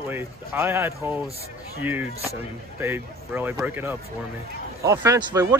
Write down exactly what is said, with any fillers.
Wait, I had holes huge and they really broke it up for me. Offensively, what